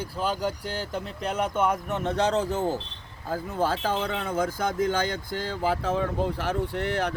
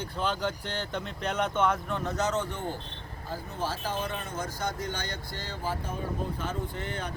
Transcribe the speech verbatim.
સ્વાગત છે। તમે પહેલાં તો આજનો નજારો જુઓ, આજનું વાતાવરણ વરસાદી લાયક છે, વાતાવરણ બહુ સારું છે।